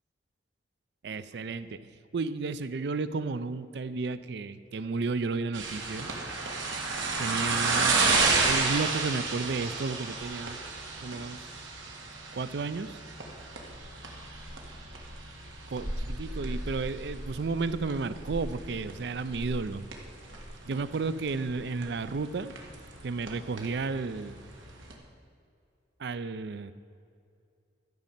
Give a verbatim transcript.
Excelente. Uy, de eso, yo lloré como nunca el día que, que murió, yo lo vi en la noticia. Tenía, es loco que me acuerde de esto, porque yo tenía como unos cuatro años, o chiquitico, y, pero es, es, pues un momento que me marcó, porque, o sea, era mi ídolo. Yo me acuerdo que en, en la ruta que me recogía al, al,